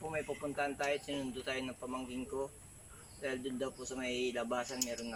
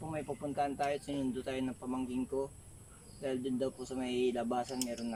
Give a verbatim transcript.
po may pupuntahan tayo, sinundo tayo ng pamangkin ko dahil doon daw po sa may labasan meron